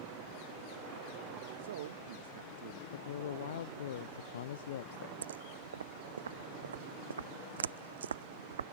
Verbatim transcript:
A little wild bird on his lips.